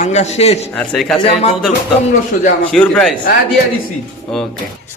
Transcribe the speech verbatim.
ভাঙা শেষ। আচ্ছা এই কাছে কত কম নশো যা শিওর প্রাইস হ্যাঁ দিয়া দিছি ওকে।